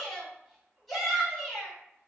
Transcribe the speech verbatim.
you! Get out here!